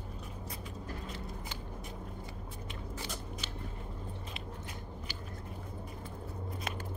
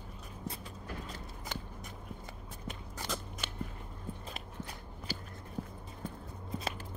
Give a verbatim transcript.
(no speech)